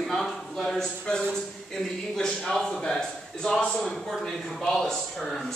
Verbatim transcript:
The amount of letters present in the English alphabet is also important in Kabbalist terms.